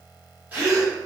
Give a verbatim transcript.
(no speech)